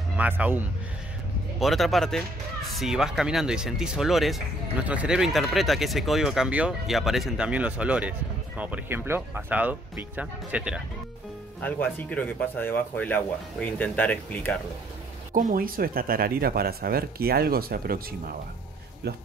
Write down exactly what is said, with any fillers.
más aún. Por otra parte, si vas caminando y sentís olores, nuestro cerebro interpreta que ese código cambió y aparecen también los olores, como por ejemplo asado, pizza, etcétera. Algo así creo que pasa debajo del agua. Voy a intentar explicarlo. ¿Cómo hizo esta tararira para saber que algo se aproximaba? Los